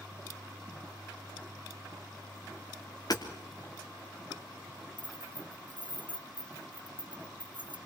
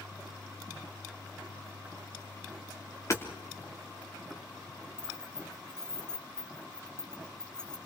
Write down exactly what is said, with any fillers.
(no speech)